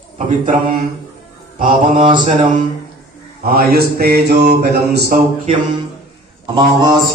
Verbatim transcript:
പവിത്രം പാപനാശനം ആയുസ്തേജോ ബലം സൗഖ്യം അമാവാസി